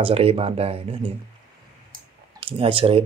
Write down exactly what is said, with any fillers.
สเรบานได้นะเนี่ยไอสเร